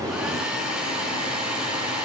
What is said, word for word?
(no speech)